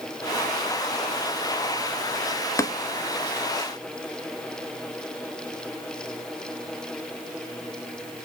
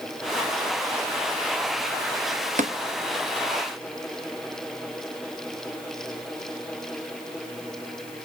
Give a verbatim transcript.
(no speech)